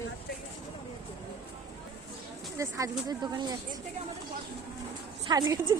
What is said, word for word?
সাজগোজের দোকানে যাচ্ছি, সাজগোজের